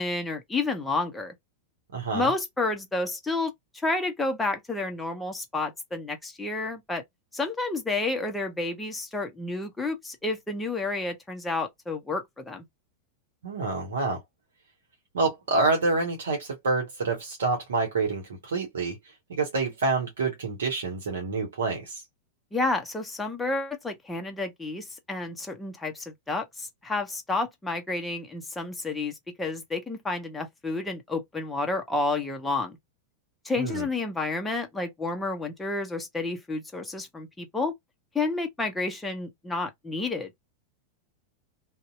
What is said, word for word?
or even longer. Uh huh. Most birds, though, still try to go back to their normal spots the next year, but sometimes they or their babies start new groups if the new area turns out to work for them. Oh, wow. Well, are there any types of birds that have stopped migrating completely because they found good conditions in a new place? Yeah, so some birds, like Canada geese and certain types of ducks, have stopped migrating in some cities because they can find enough food and open water all year long. Changes Hmm. in the environment, like warmer winters or steady food sources from people, can make migration not needed.